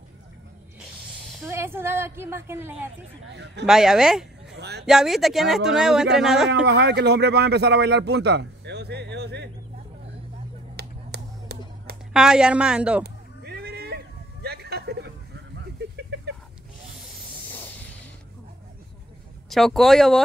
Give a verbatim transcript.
He sudado aquí más que en el ejercicio. Vaya, ¿ves? ¿Ya viste quién ah, es tu nuevo entrenador? No vayan a bajar, que los hombres van a empezar a bailar punta. Eso sí, eso sí. Ay, Armando. Mire, mire. Ya casi. Chocoyo, vos.